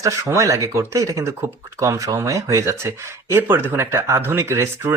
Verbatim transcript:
কাজটা সময় লাগে করতে, এটা কিন্তু খুব কম সময়ে হয়ে যাচ্ছে। এরপর দেখুন একটা আধুনিক রেস্টুরেন্ট